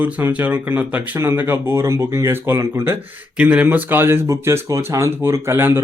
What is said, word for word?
సమాచారం కన్నా తక్షణ అందక బోరం బుకింగ్ చేసుకోవాలనుకుంటే కింద నెంబర్స్ కాల్ చేసి బుక్ చేసుకోవచ్చు. అనంతపూర్ కళ్యాణ్